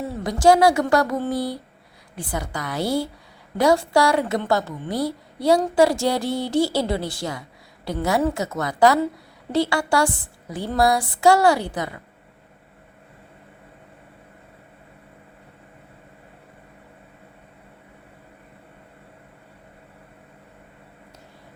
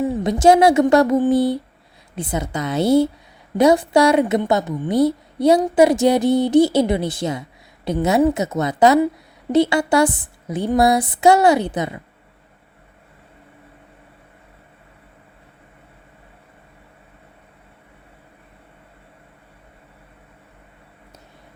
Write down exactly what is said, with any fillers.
bencana gempa bumi, disertai daftar gempa bumi yang terjadi di Indonesia dengan kekuatan di atas lima skala Richter.